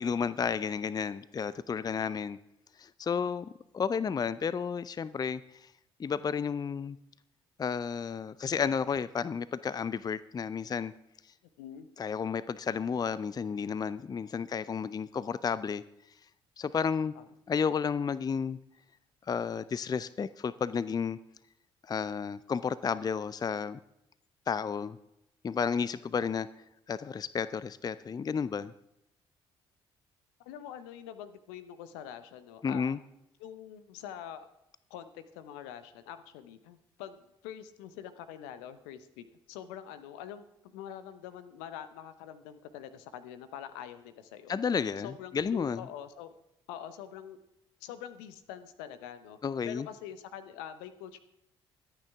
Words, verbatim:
inuman tayo ganyan-ganyan, kaya tu-tour ka namin. So, okey naman pero siyempre iba pa rin yung, ah, kasi ano ako, eh, parang may pagka-ambivert na minsan Mm. kaya kong makipagsalimuha, minsan hindi naman, minsan kaya kong maging komportable. So, parang Ah. ayoko lang maging, ah, disrespectful 'pag naging, ah, komportable ako sa tao, yung parang iniisip ko pa rin na eto respeto, respeto, yung gano'n ba. Alam mo ano, yung nabanggit mo yung tungkol sa Russia 'no, ah, Mm. yung sa context ng mga Russian actually 'pag first mo silang kakilala or first meet, sobrang ano, alam mararamdaman mara makakaramdam ka talaga sa kanila na parang ayaw nila sa'yo. Ah, talaga? Sobrang Galing mo, ah. oo, so oo, sobrang sobrang distance talaga 'no. Pero Okey. kasi sa kani ah, by culture